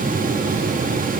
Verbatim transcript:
(no speech)